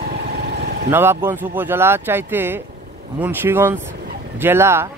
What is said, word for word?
নবাবগঞ্জ উপজেলা চাইতে মুন্সিগঞ্জ জেলা